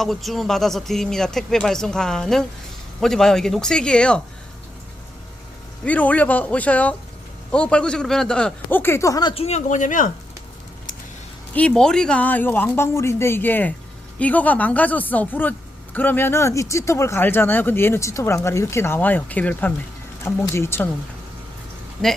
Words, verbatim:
하고 주문 받아서 드립니다. 택배 발송 가능. 어디 봐요. 이게 녹색이에요. 위로 올려봐 오셔요. 어 빨간색으로 변한다. 어, 오케이. 또 하나 중요한 거 뭐냐면 이 머리가 이거 왕방울인데 이게 이거가 망가졌어. 부러 그러면은 이 찌톱을 갈잖아요. 근데 얘는 찌톱을 안 갈아. 이렇게 나와요. 개별 판매 한 봉지에 이천 원으로.